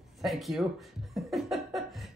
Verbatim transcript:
Thank you.